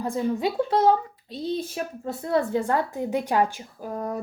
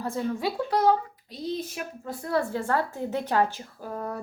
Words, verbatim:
магазину викупила і ще попросила зв'язати дитячих